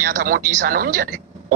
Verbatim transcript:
nyaata moo dhiisaa nuun jedhe.